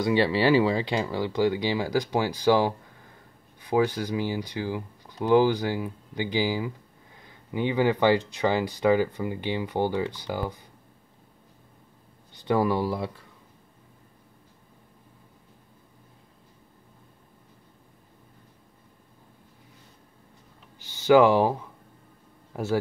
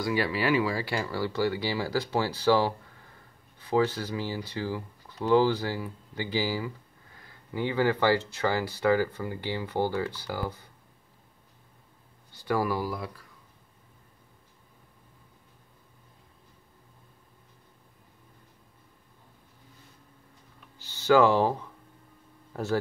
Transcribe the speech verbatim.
doesn't get me anywhere. I can't really play the game at this point, so forces me into closing the game. And even if I try and start it from the game folder itself, still no luck. So, as I